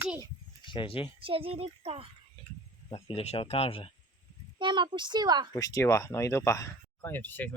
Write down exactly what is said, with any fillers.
Siedzi. Siedzi? Siedzi rybka. Za chwilę się okaże. Nie ma, puściła. Puściła, no i dupa. Koniec dzisiejszego